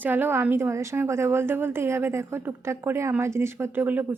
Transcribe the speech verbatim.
চলো আমি তোমাদের সঙ্গে কথা বলতে বলতে এইভাবে দেখো টুকটাক করে আমার জিনিসপত্রগুলো